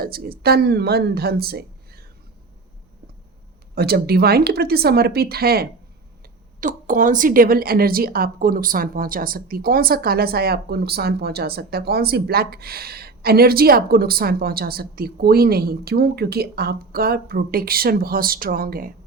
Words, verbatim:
तन मन धन से। और जब डिवाइन के प्रति समर्पित हैं तो कौन सी डेविल एनर्जी आपको नुकसान पहुंचा सकती, कौन सा काला साया आपको नुकसान पहुंचा सकता है, कौन सी ब्लैक एनर्जी आपको नुकसान पहुंचा सकती, कोई नहीं। क्यों? क्योंकि आपका प्रोटेक्शन बहुत स्ट्रांग है।